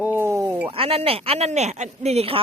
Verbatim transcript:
โอ้อันนั้นเนี่ยอันนั้นเนี่ยนี่นี่เขา